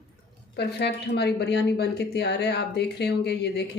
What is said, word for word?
Perfect हमारी बिरयानी बन के तैयार है। आप देख रहे होंगे, ये देखें